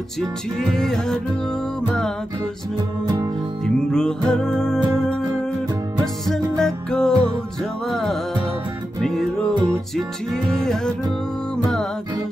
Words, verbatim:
चिठीहरूमा खोज्नु तिम्रो हर प्रश्नको जवाब मेरो चिठीहरूमा